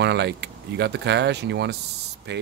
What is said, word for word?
want to like, you got the cash and you want to pay